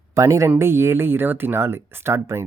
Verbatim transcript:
பன்னிரெண்டு ஏழு இருபத்தி நாலு ஸ்டார்ட் பண்ணி